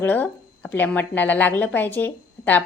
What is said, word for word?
सगळं आपल्या मटणाला लागलं पाहिजे. आता